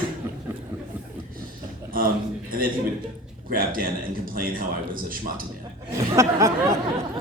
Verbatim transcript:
um, and then he would grab Dan and complain how I was a schmata man.